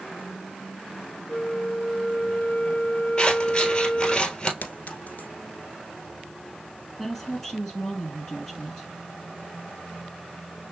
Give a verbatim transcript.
Let us hope she was wrong in her judgment.